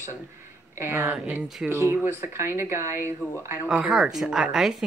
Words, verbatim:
and uh, into he was the kind of guy who I don't a care heart. If you were, I, I think.